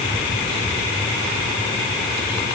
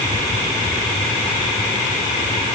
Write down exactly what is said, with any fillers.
(no speech)